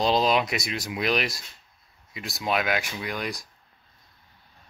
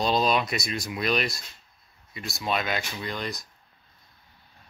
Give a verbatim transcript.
A little though, in case you do some wheelies. You can do some live action wheelies.